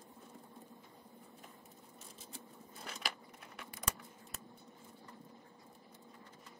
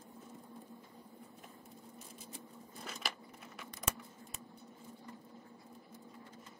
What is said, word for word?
(no speech)